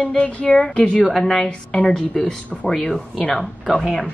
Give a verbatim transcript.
shindig here gives you a nice energy boost before you, you know, go ham.